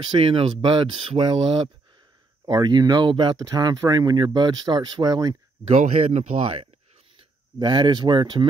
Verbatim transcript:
seeing those buds swell up, or you know about the time frame when your buds start swelling, go ahead and apply it. That is where, to me,